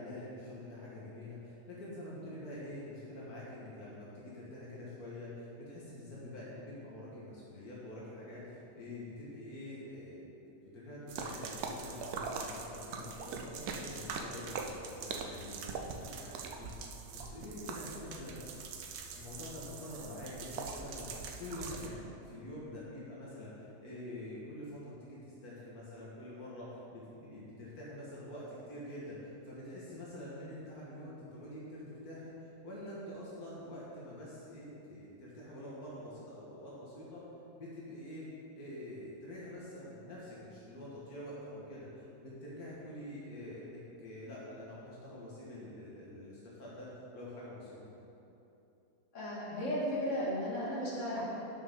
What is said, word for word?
عائلة الأسرة كده حاجة جميلة، لكن زي ما بتقولي بقى إيه المشكلة معاكِ إنِّك لمّا بتيجي ترتاحي كده شوية بتحسّي بالذنب بقى إنِّك بيبقى وراكِ مسؤوليات ووراكِ حاجات إيه بتبقي إيه آآ بجد الموضوع ده مأثّر معاكِ كل في اليوم ده بيبقى مثلًا آآ كل فترة بتيجي تسترخي مثلًا، كل مرّة بت بترتاحي مثلًا وقت كتير جدًا، فبتحسّي مثلًا من التعب اللي هو أنتِ بتقعدي كتير ترتاحي، والّا أنتِ أصلًا وقت ما بس إيه ت ترتاحي ولو مرّة بسيطة أو أوقات بسيطة بتبقي إيه آآ تريّحي بس عن نَفْسِك مش اللي هو تضييع وقت أو كده، بترجعي تقولي آآ إنِّك لأ أنا هاشتغل واسيب ال ال ال الاسترخاء ده ولو حاجة بسيطة؟ آآ هي الفكرة إن أنا أنا باشتغل